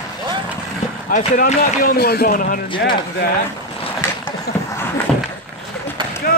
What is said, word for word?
What? I said I'm not the only one going one hundred ten percent. Yeah, Zach.